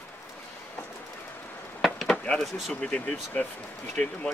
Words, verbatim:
Ja, das ist so mit den Hilfskräften. Die stehen immer